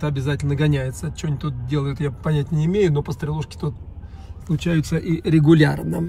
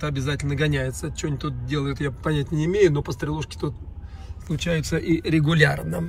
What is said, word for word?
как-то обязательно гоняется. Что они тут делают, я понятия не имею, но пострелушки тут случаются и регулярно.